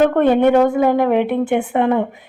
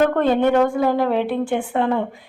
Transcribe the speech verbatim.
ఎన్ని రోజులైనా వెయిటింగ్ చేస్తాను.